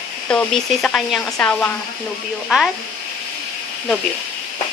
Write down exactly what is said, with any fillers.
Ito, busy sa kanyang asawang nobyo at nobyo.